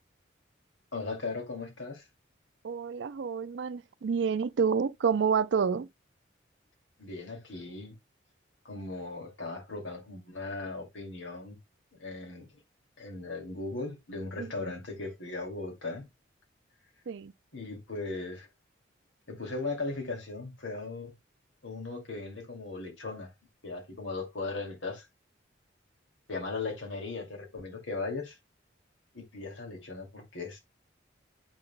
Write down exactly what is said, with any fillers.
Hola, Caro, ¿cómo estás? Hola, Holman. Bien, ¿y tú? ¿Cómo va todo? Bien, aquí, como estabas colocando una opinión en, en el Google de un restaurante que fui a Bogotá Sí. y pues le puse buena calificación. Fue a un- uno que vende como lechona, que aquí como a dos cuadras de mi casa. Se llama La Lechonería, te recomiendo que vayas y pidas la lechona porque es